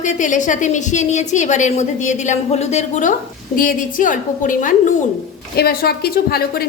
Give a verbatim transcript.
তেলের সাথে মিশিয়ে নিয়েছি। এবার এর মধ্যে দিয়ে দিলাম হলুদের গুঁড়ো, দিয়ে দিচ্ছি অল্প পরিমাণ নুন। এবার সব কিছু ভালো করে